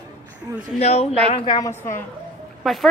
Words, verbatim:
No, like where my grandma's from. My first